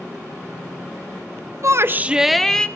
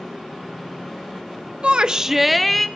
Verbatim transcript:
For Shane.